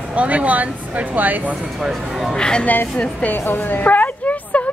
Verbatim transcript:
Only once or twice. Once or twice. And then it's gonna stay over there. Brad, you're so